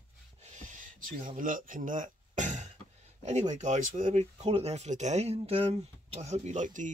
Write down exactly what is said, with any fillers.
so you can have a look and that. Anyway guys, well, we call it there for the day, and um, I hope you like the